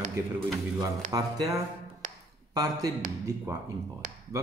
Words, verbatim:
anche per voi individuare parte A, parte B di qua in poi. Va